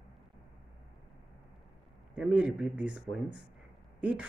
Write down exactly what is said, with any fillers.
Let me repeat these points. It